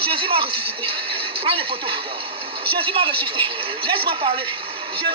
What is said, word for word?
Jésus m'a ressuscité. Prends les photos. Jésus m'a ressuscité. Laisse-moi parler.